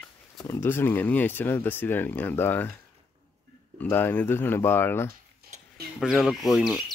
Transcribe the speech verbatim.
दुसनियां नहीं इस तरह दसी देनियां दा दा इन्हें दुसने बाल ना पर चलो कोई नहीं।